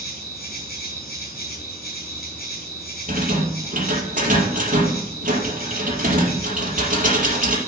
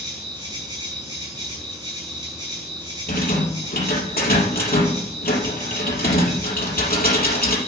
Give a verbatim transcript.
(no speech)